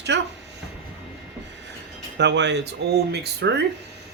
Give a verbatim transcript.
That way it's all mixed through.